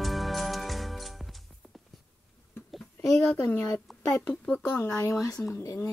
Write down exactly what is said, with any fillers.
映画館にはいっぱいポップコーンがありますのでね、